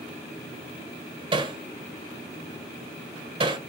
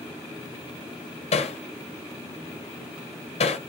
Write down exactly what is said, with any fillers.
(no speech)